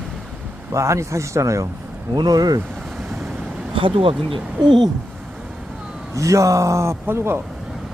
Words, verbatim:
많이 타시잖아요. 오늘 파도가 굉장히, 오! 이야, 파도가